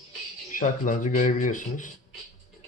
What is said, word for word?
şarkılarınızı görebiliyorsunuz.